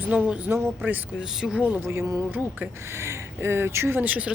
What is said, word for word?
Знову, знову оприскую, всю голову йому, руки. Чую, вони щось